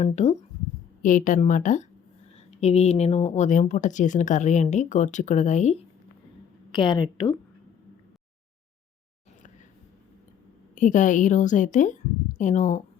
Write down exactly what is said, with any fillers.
One to eight అనమాట. ఇవి నేను ఉదయం పూట చేసిన కర్రీ అండి. గోరుచిక్కుడుకాయ, క్యారెట్. ఇక ఈరోజైతే నేను